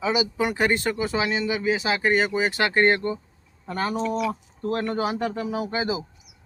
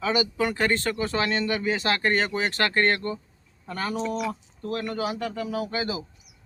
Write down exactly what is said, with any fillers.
અડદ પણ કરી શકો છો। આની અંદર બે શાક કરી શકો, એક શાક કરી શકો। અને આનું તુવેરનું જો અંતર તમને હું કહી દઉં